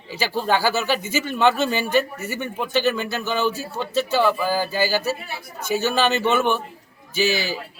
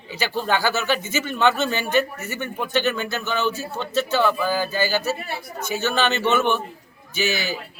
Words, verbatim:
এটা খুব রাখা দরকার। Discipline must be maintain, discipline প্রত্যেকের মেনটেন করা উচিত প্রত্যেকটা জায়গাতে। সেই জন্য আমি বলবো যে